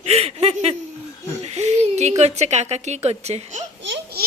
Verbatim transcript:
কি করছে কাকা, কি করছে?